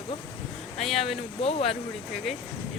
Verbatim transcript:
અહીંયા આવીને બહુ વાર હુડી થઈ ગઈ.